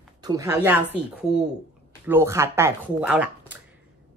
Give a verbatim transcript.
ถุงเท้ายาวสี่คู่โลคัทแปดคู่เอาล่ะ